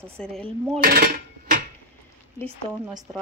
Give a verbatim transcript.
Hacer el mole. Listo, nuestro